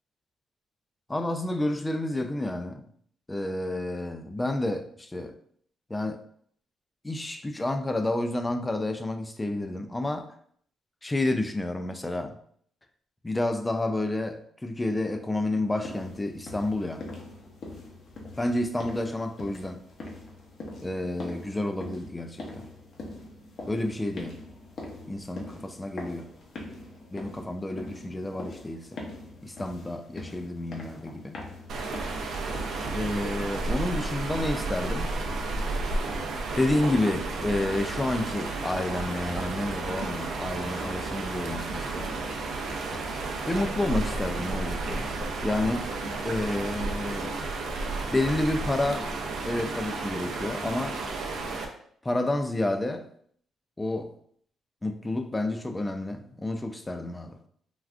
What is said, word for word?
Abi aslında görüşlerimiz yakın yani. Ee, ben de işte yani iş güç Ankara'da, o yüzden Ankara'da yaşamak isteyebilirdim. Ama şeyi de düşünüyorum mesela. Biraz daha böyle Türkiye'de ekonominin başkenti İstanbul ya. Bence İstanbul'da yaşamak da o yüzden ee, güzel olabilirdi gerçekten. Böyle bir şey de insanın kafasına geliyor. Benim kafamda öyle bir düşünce de var hiç değilse. İstanbul'da yaşayabilir miyim nerede gibi. Ee, Onun dışında ne isterdim? Dediğim gibi e, şu anki ailemle yani annem ve babamla ailemin arasını iyi olmasını isterim. Ve mutlu olmak isterdim ne olur ki. Yani e, belirli bir para evet tabii ki gerekiyor ama paradan ziyade o mutluluk bence çok önemli. Onu çok isterdim abi.